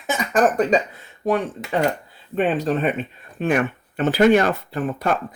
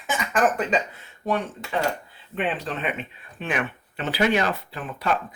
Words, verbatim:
I don't think that one uh, gram is going to hurt me. Now, I'm going to turn you off. I'm going to pop